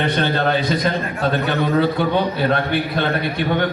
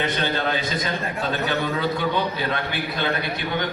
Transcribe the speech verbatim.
যারা এসেছেন তাদেরকে আমি অনুরোধ করব এই রাগবি খেলাটাকে কিভাবে